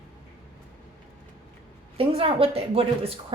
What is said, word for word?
Things aren't what, they, what it was